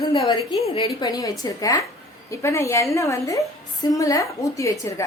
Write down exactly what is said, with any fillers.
இந்த வரைக்கும் ரெடி பண்ணி வச்சிருக்கேன். இப்போ நான் எண்ணெய் வந்து சிம்மில் ஊற்றி வச்சிருக்கேன்.